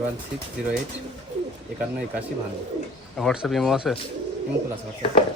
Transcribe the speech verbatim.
One six zero eight একান্ন একাশি ভালো। হোয়াটসঅ্যাপ ইমো আছে? ইমো খোলা আছে।